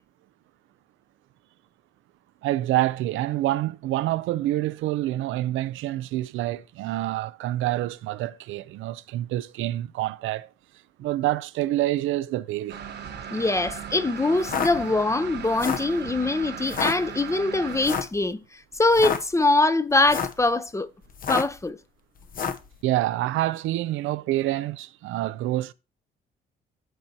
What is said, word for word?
Exactly, and one one of the beautiful you know inventions is like uh, kangaroo's mother care. You know, skin to skin contact. You know that stabilizes the baby. Yes, it boosts the warmth, bonding, immunity, and even the weight gain. So it's small but powerful. Powerful. Yeah, I have seen you know parents uh, grow